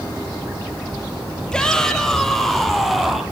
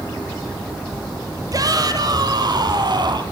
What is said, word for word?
(no speech)